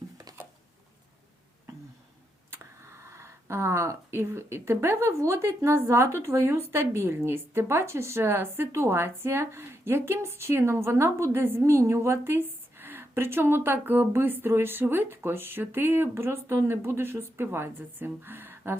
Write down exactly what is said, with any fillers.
І тебе виводить назад у твою стабільність. Ти бачиш ситуація, якимсь чином вона буде змінюватись, причому так швидко і швидко, що ти просто не будеш успівати за цим.